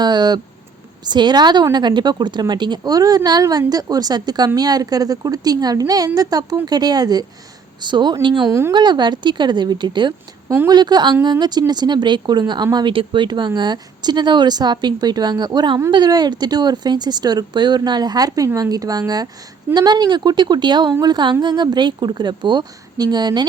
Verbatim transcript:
சேராத ஒன்றை கண்டிப்பாக கொடுத்துட மாட்டீங்க. ஒரு நாள் வந்து ஒரு சத்து கம்மியாக இருக்கிறத கொடுத்தீங்க அப்படின்னா எந்த தப்பும் கிடையாது. ஸோ நீங்கள் உங்களை வருத்திக்கிறத விட்டுட்டு உங்களுக்கு அங்கங்கே சின்ன சின்ன பிரேக் கொடுங்க. அம்மா வீட்டுக்கு போயிட்டு வாங்க, சின்னதாக ஒரு ஷாப்பிங் போயிட்டு வாங்க, ஒரு ஐம்பது ரூபா எடுத்துகிட்டு ஒரு ஃபேன்சி ஸ்டோருக்கு போய் ஒரு நாலு ஹேர் பின் வாங்கிட்டு வாங்க. இந்த மாதிரி நீங்கள் குட்டி குட்டியாக உங்களுக்கு அங்கங்கே பிரேக் கொடுக்குறப்போ நீங்கள் நினை